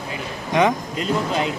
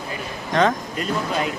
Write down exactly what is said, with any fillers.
हां डेली मग